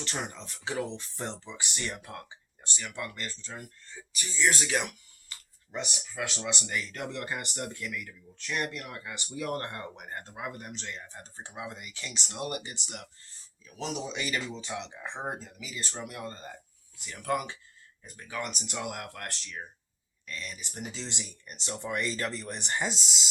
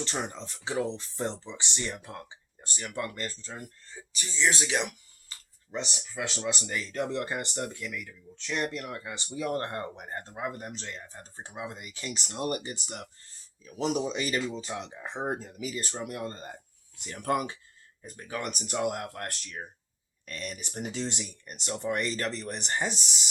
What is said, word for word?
return of good old Phil Brooks, C M Punk. You know, C M Punk made his return two years ago. Rest, professional wrestling to A E W, all kind of stuff, became A E W World Champion, all kind of stuff. We all know how it went. Had the rival with M J F, had the freaking rival with Eddie Kingston, all that good stuff. You know, won the A E W World title, got hurt, you know, the media scrum, we all know that. C M Punk has been gone since All Out last year, and it's been a doozy. And so far, A E W has, has